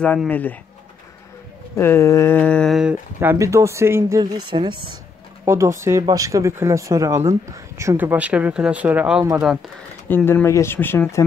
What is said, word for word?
temizlenmeli. Ee, yani bir dosya indirdiyseniz o dosyayı başka bir klasöre alın. Çünkü başka bir klasöre almadan indirme geçmişini temizlemek